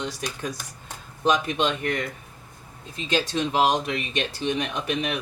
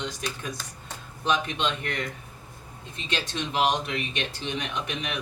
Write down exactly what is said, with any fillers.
realistic, because a lot of people out here, if you get too involved or you get too in there, up in there,